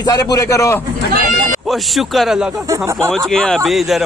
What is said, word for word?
सारे पूरे करो। ओ शुक्र अल्लाह का हम पहुंच गए हैं अभी इधर।